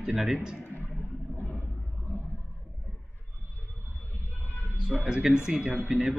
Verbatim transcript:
generate. So as you can see, it has been able